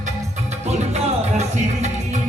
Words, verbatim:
(no speech)